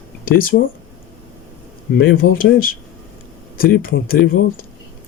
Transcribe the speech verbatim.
This one, main voltage three point three volt,